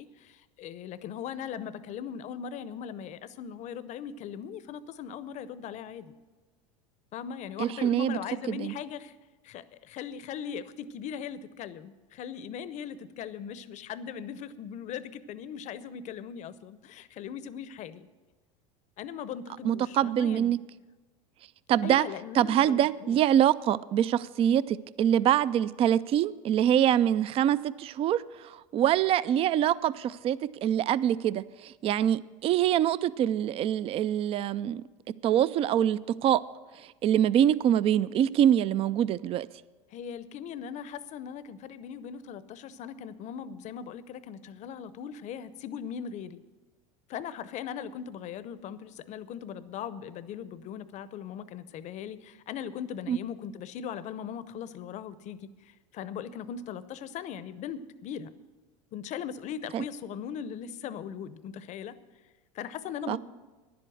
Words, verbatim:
آآ لكن هو أنا لمّا باكلّمه من أول مرّة يعني هُم لمّا ييأسوا إن هو يرُد عليهم يكلّموني، فأنا أتصل من أول مرّة يرُد عليّا عادي. فاهمة؟ يعني هو حتى يقول الحنيّة لماما لو عايزة بتفُك منّي الدنيا. حاجة خ خ خلّي خلّي أختي الكبيرة هي اللي تتكلّم، خلّي إيمان هي اللي تتكلّم، مش مش حد من ف من ولادِك التانيين مش عايزهم يكلّموني أصلًا، خلّيهم يسيبوني في حالي. أنا ما أ بانتقدهوش فاهمة؟ مُتقبِّل يعني منِّك. طَب ده أيوه، لإن طَب هل ده ليه علاقة بشخصيتِك اللي بعد التلاتين اللي هي من خَمَس، سِت شهور والّا ليه علاقة بشخصيتِك اللي قبل كده؟ يعني إيه هي نقطة ال ال ال آمم التواصل أو الالتقاء اللي ما بينِك وما بينه، إيه الكيميا اللي موجودة دلوقتي؟ هي الكيميا إن أنا حاسة إن أنا كان فارق بيني وبينه تلتاشر سَنة، كانت ماما زي ما باقول لِك كده كانت شغّالة على طول، فهي هتسيبه لمين غيري؟ فأنا حرفيًا أنا اللي كنت باغيّر له الpampers أنا اللي كنت بارضّعه ب بادّي له الببرونة بتاعته اللي ماما كانت سايباها لي، أنا اللي كنت إمم. بانيّمه وكنت باشيله على بال ما ماما تخلّص اللي وراها وتيجي، فأنا باقول لِك أنا كنت تلتاشر سَنة يعني بنت كبيرة، كنت شايلة مسؤولية ف أخويا الصغنون اللي لسه مولود، متخيّلة؟ فأنا حاسة إن أنا ف